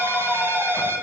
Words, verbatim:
(no speech)